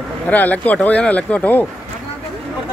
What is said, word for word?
अरे अलग तो हटाओ यार, अलग तो हटाओ।